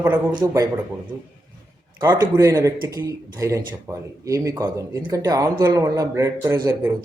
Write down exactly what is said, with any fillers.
పడకూడదు, భయపడకూడదు. కాటు గురైన వ్యక్తికి ధైర్యం చెప్పాలి, ఏమీ కాదని. ఎందుకంటే ఆందోళన వల్ల బ్లడ్ ప్రెషర్ పెరుగుతుంది.